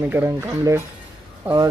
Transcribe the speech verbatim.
समीकरण कमले और